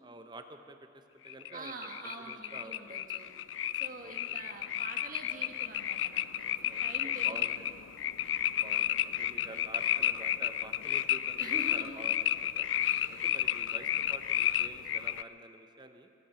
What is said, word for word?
అవును. Auto play పెట్టేసుకుంటే గనుక ఆ! ఇంకా అవును. కంటిన్యూయస్‌గా అవుతుంది. వింటుండొచ్చు. సో, ఇంకా పాటలే జీవితం అన్నమాట నాకు. Time okay. తెలియదు. బావుందండి. బావుంది. అంటే మీరు లాస్ట్‌లో మాట పాటలే జీవితం అనేది చాలా బాగుందనమాట. అయితే మరి మీ వయసుతో పాటు మీ ప్లే లిస్ట్ ఎలా మారిందన్న విషయాన్ని